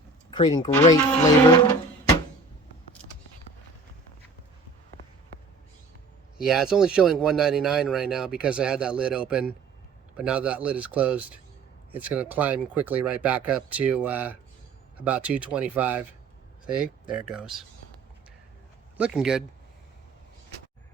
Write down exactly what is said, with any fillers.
creating great flavor. Yeah, it's only showing one ninety-nine right now because I had that lid open, but now that lid is closed, it's going to climb quickly right back up to uh, about two twenty-five. See, there it goes. Looking good.